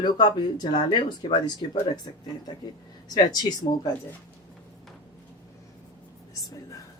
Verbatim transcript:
लो को आप जला लें, उसके बाद इसके ऊपर रख सकते हैं ताकि इसमें अच्छी स्मोक आ जाए। बिस्मिल्लाह।